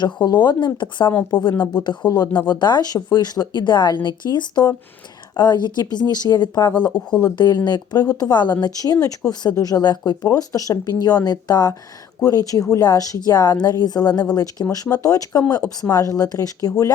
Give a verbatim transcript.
холодним. Так само повинна бути холодна вода, щоб вийшло ідеальне тісто, яке пізніше я відправила у холодильник. Приготувала начиночку, все дуже легко і просто. Шампіньйони та курячий гуляш я нарізала невеличкими шматочками, обсмажила трішки гуляш.